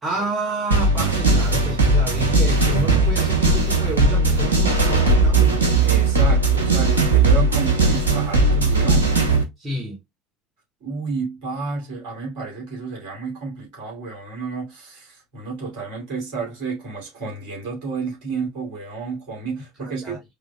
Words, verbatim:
Ah, parce, claro, pues tú sabes que, que uno no puede hacer ningún tipo de bulla porque uno no sabe nada. Exacto, exacto. Pero con tus pasos, weón. Sí. Uy, parce, a mí me parece que eso sería muy complicado, weón. Uno no, uno totalmente estarse como escondiendo todo el tiempo, weón, comi- porque es que Andar.